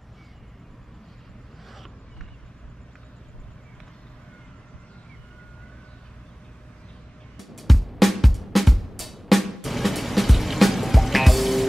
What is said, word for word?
(no speech)